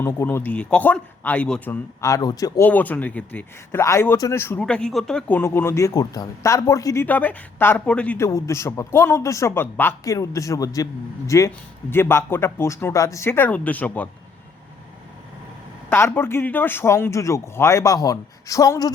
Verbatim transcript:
কোনো কোনো দিয়ে, কখন আই বচন আর হচ্ছে ও বচনের ক্ষেত্রে। তাহলে আই বচনের শুরুটা কী করতে হবে, কোনো কোনো দিয়ে করতে হবে। তারপর কি দিতে হবে, তারপরে দিতে হবে উদ্দেশ্যপদ। কোন উদ্দেশ্যপদ, বাক্যের উদ্দেশ্যপদ, যে যে যে বাক্যটা প্রশ্নটা আছে সেটার উদ্দেশ্যপদ। তারপর কি দিতে হবে, সংযোজক, হয় বা হন। সংযোজক